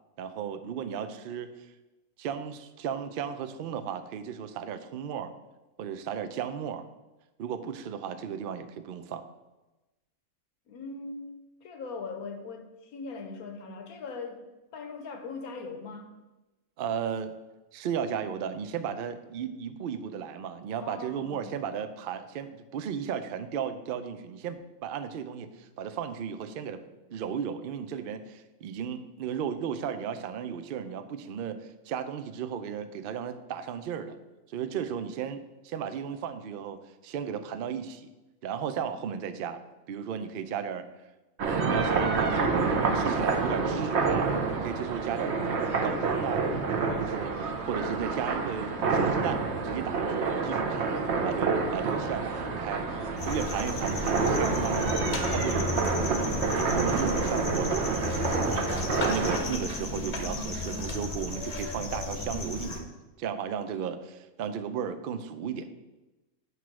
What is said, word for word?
然后如果你要吃姜姜姜和葱的话，可以这时候撒点葱末，或者是撒点姜末。如果不吃的话，这个地方也可以不用放。嗯，这个我我我听见了你说的调料，这个拌肉馅儿不用加油吗？呃，是要加油的。你先把它一一步一步的来嘛。你要把这肉末儿先把它盘，先不是一下全叼叼进去，你先把按照这些东西把它放进去以后，先给它揉一揉，因为你这里边已经那个肉肉馅儿，你要想让它有劲儿，你要不停的加东西之后给它给它让它打上劲儿的。所以说这时候你先先把这些东西放进去以后，先给它盘到一起，然后再往后面再加。比如说你可以加点儿，呃，你要想让它吃起来有点汁水啊，你可以这时候加点儿高汤啊，或者是或者是再加一个生鸡蛋，直接打入鸡胸汤，把这个把这个馅儿盘开，越盘越盘盘的馅儿大，它就那个那个时候就比较合适。那时候我们就可以放一大条香油进去，这样的话让这个让这个味儿更足一点。